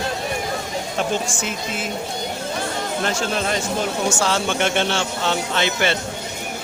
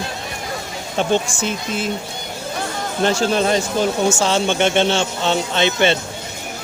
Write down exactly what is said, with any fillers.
Tabuk City National High School kung saan magaganap ang I P E D